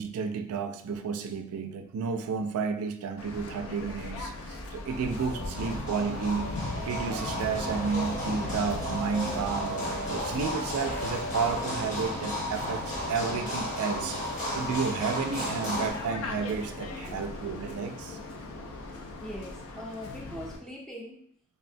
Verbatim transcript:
digital detox before sleeping, like no phone for at least twenty to thirty minutes. So it improves sleep quality, reduces stress, and you know, keep the mind calm. So sleep itself is a powerful habit that affects everything else. So do you have any uh, bedtime habits that help you relax? Yes, uh, before sleeping.